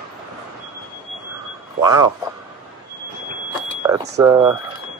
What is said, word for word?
Wow. That's, uh...